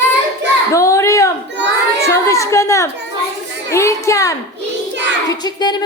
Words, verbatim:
Doğruyum. Doğruyum. Çalışkanım. İlkem. İlkem. Küçüklerimi